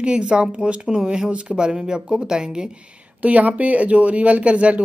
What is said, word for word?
के exam postpone हुए हैं उसके बारे में भी आपको बताएंगे। तो यहाँ पे जो रिवल का रिजल्ट